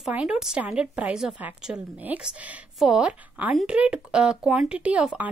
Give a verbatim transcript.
find out standard price of actual mix for one hundred uh, quantity of